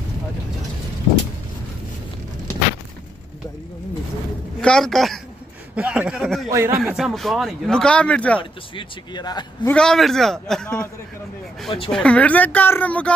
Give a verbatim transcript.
कर कर ओए रा मिर्जा मुका नहीं यार मुका मिर्जा तस्वीर छिकी यार मुका मिर्जा ओ छोड़ मिर्जा कर मुका